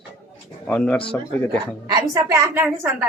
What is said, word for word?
अनुहार सबैको देखाउनु हामी सबै आफ्नो आफ्नो सन्तान